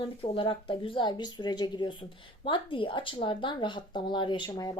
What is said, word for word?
Ekonomik olarak da güzel bir sürece giriyorsun. Maddi açılardan rahatlamalar yaşamaya